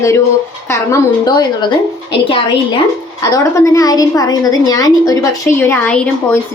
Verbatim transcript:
ഒരു കർമ്മമുണ്ടോ എന്നുള്ളത് എനിക്കറിയില്ല. അതോടൊപ്പം തന്നെ ആര്യൻ പറയുന്നത് ഞാൻ ഒരു പക്ഷേ ഈ ഒരു ആയിരം പോയിന്റ്സ്